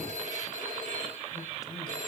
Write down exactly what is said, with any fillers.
(no speech)